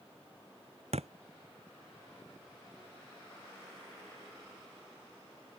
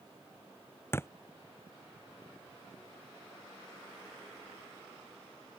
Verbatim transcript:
(no speech)